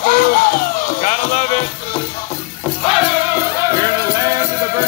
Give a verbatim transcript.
Gotta love it.